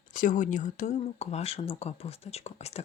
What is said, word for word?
Сьогодні готуємо квашену капусточку. Ось так.